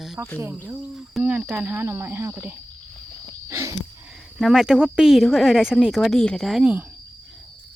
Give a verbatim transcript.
เขาแข็งอยู่งานการหาหน่อไม้ห้าก็ได้หน่อไม้แต่หัวปีทุกคนเอ้ยได้สำนีก็ว่าดีเลยได้นี่